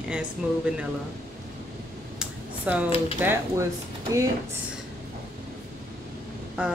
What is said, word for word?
and Smooth Vanilla. So that was it.